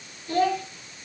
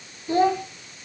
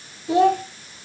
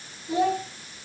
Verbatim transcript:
Yes.